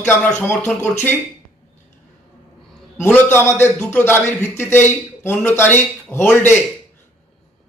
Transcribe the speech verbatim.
কে আমরা সমর্থন করছি। মূলত আমাদের দুটো দাবির ভিত্তিতেই পনেরো তারিখ হোল ডে